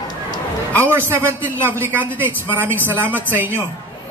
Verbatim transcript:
Our seventeen lovely candidates, maraming salamat sa inyo.